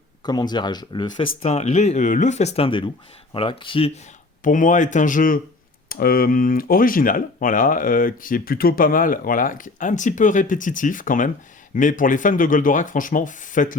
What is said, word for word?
comment dirais-je, le festin, les, euh, le festin des loups, voilà, qui pour moi est un jeu euh, original, voilà, euh, qui est plutôt pas mal, voilà, qui est un petit peu répétitif quand même, mais pour les fans de Goldorak, franchement, faites-le.